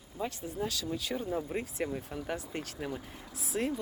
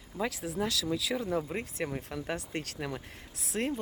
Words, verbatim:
Бачите, з нашими чорнобривцями фантастичними, символами